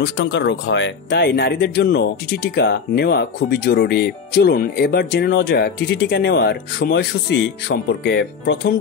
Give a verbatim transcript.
স্তনকার রোগ হয়, তাই নারীদের জন্য টিটি টিকা নেওয়া খুবই জরুরি। চলুন এবার জেনে নেওয়া যাক টিটি টিকা নেওয়ার সময়সূচি সম্পর্কে। প্রথম